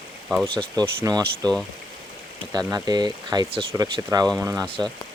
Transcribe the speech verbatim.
पाऊस असतो, स्नो असतो, त्यांना ते खायचं सुरक्षित राहावं म्हणून असं